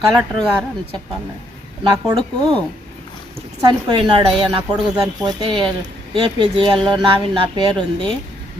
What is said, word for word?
collector గారు అని చెప్పాను, నా కొడుకు చనిపోయినాడు అయ్యా, నా కొడుకు చనిపోతే ఏపీజీఎల్లో నా నా పేరు ఉంది,